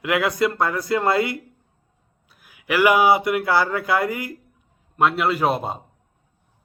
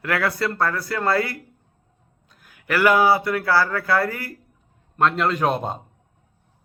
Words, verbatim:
രഹസ്യം പരസ്യമായി. എല്ലാത്തിനും കാരണക്കാരി മഞ്ഞൾ ശോഭ.